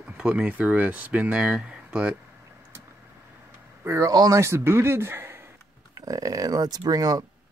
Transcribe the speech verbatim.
put me through a spin there, but we're all nicely booted. And let's bring up